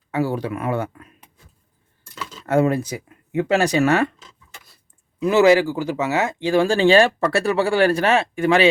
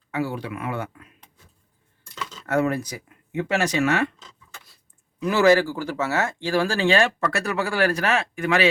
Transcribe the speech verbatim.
அங்கே கொடுத்துடணும். அவ்வளோதான், அது முடிஞ்சிச்சு. இப்போ என்ன செய்யணும்னா இன்னொரு ஒயருக்கு கொடுத்துருப்பாங்க. இது வந்து நீங்கள் பக்கத்தில் பக்கத்தில் இருந்துச்சுன்னா இது மாதிரி